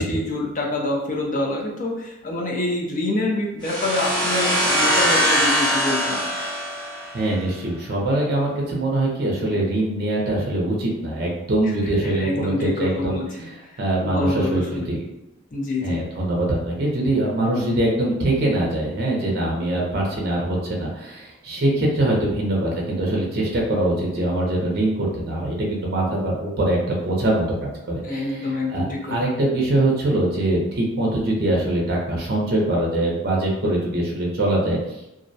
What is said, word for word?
সেই জ টাকা দেওয়া ফেরত দেওয়া লাগে। তো মানে এই ঋণের ব্যাপারে আসলে আমি একটু বলতাম। হ্যাঁ, নিশ্চয়ই। সবার আগে আমার কাছে মনে হয় কি আসলে ঋণ নেয়াটা আসলে উচিত না। একদম যদি আসলে কোন একদম ঠিক ক্ষেত্রে কথা একদম বলেছেন। আ মানুষ আসলে ফলপ্রসূ। যদি জি, জি। হ্যাঁ, ধন্যবাদ আপনাকে। যদি আ মানুষ যদি একদম ঠেকে না যায়, হ্যাঁ? যে না আমি আর পারছি না, আর হচ্ছে না। সেক্ষেত্রে হয়তো ভিন্ন কথা। কিন্তু আসলে চেষ্টা করা উচিত যে আমার যেন ঋণ করতে না হয়। এটা কিন্তু মাথার বা উপরে একটা বোঝার মতো কাজ করে। একদম, আ একদম ঠিক কথা। আরেকটা বিষয় হচ্ছে হলো যে ঠিকমতো যদি আসলে টাকা সঞ্চয় করা যায়, বাজেট করে যদি আসলে চলা যায়